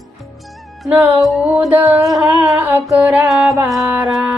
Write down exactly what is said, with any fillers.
नऊ दहा अकरा बारा